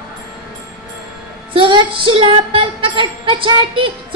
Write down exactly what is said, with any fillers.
सुरत शिला पर प्रकट पछाटी